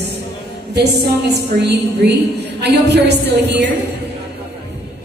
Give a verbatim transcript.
This song is for you, Bree. I hope you're still here.